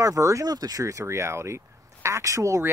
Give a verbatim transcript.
our version of the truth or reality, actual reality.